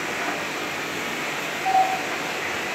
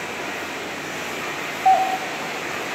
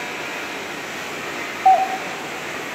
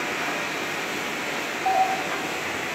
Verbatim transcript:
(no speech)